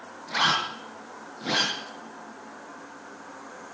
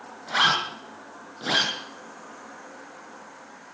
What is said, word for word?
(no speech)